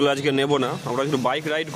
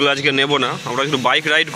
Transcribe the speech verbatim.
আজকে নেব না, আমরা কিন্তু বাইক রাইড